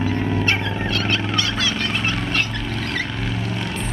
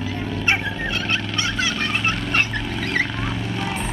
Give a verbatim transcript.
(no speech)